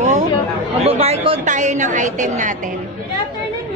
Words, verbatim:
So, mag-barcode tayo ng item natin.